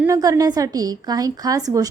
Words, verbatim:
करण्यासाठी काही खास गोष्टी